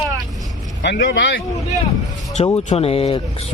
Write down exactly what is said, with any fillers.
ચૌદસો ને એક